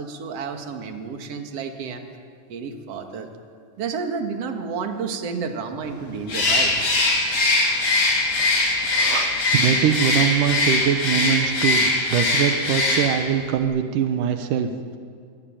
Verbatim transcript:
also have some emotions like a, any father. Dasharatha did not want to send Rama into danger, right? That is one of my favorite moments too. Dasrath first say, I will come with you myself.